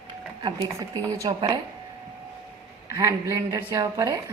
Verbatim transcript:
आप देख सकते हैं ये चॉपर है, हैंड ब्लेंडर चॉपर है।